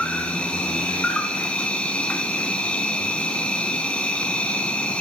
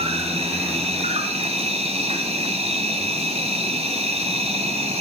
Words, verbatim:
(no speech)